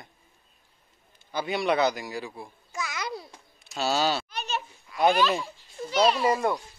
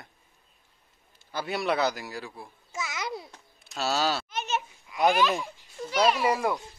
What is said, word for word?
अभी हम लगा देंगे, रुको। हाँ आ जाओ, बैग ले लो।